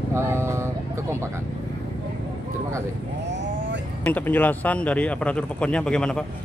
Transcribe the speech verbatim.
uh, kekompakan. Terima kasih. Minta penjelasan dari aparatur pekonnya bagaimana Pak?